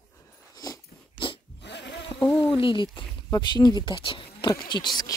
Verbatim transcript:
О, лилик вообще не видать практически.